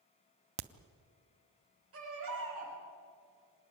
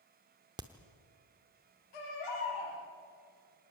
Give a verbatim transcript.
(no speech)